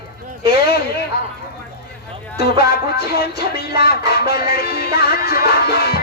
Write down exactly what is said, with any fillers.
ए तू बाबू छेम छबीला मैं लड़की नाच वाली